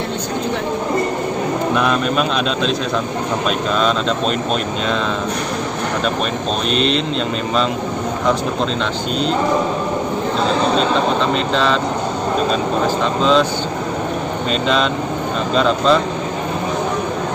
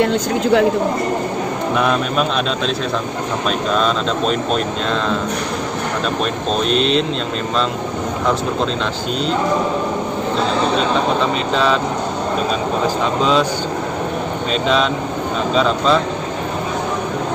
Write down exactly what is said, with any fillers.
listrik juga gitu. Nah, memang ada tadi saya sampaikan ada poin-poinnya, ada poin-poin yang memang harus berkoordinasi dengan pemerintah Kota Medan, dengan Polrestabes Medan agar apa